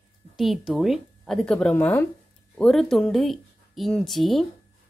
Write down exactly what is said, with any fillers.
tea தூள், அதுக்கப்புறமா ஒரு துண்டு இஞ்சி,